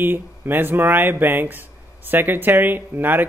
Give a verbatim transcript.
Mesmeriah Banks, Secretary, not a